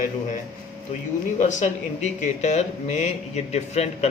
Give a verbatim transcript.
value है, तो universal indicator में ये डिफरेंट